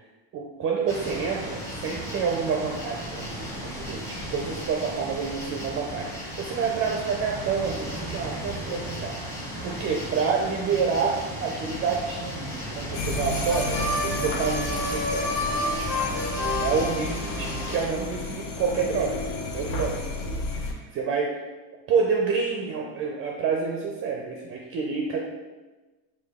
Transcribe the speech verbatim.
Quando você entra, sempre tem alguma vantagem. Todas as plataformas anunciam uma vantagem. Você vai entrar no seu cartão, você tem uma conta. Por quê? Para liberar aquele gatilho. Você vai fora, você está no seu cartão. É o limite que é o nome de qualquer droga. Você vai poder ganhar a prazer no seu cérebro. Você vai querer